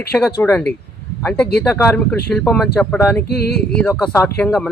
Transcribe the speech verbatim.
పరీక్షగా చూడండి. అంటే గీత కార్మికుడు శిల్పం అని చెప్పడానికి ఇది ఒక సాక్ష్యంగా